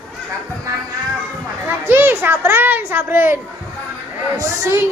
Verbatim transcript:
Ngaji, sabren, sabren. Pusing.